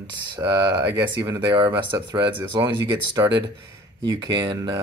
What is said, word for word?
Uh, I guess even if they are messed up threads, as long as you get started, you can uh,